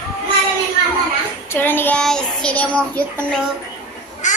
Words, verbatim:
చూడండి గాయ్స్ ఇదేమో యూత్ పండు